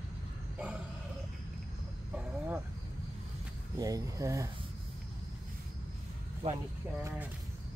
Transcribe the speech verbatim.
Vậy ha. Vanica.